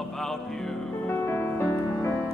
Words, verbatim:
about you.